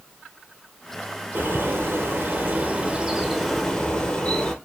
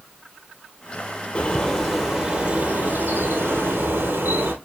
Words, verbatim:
(no speech)